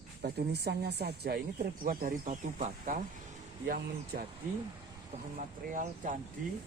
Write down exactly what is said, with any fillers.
Batu nisannya saja ini terbuat dari batu bata yang menjadi bahan material candi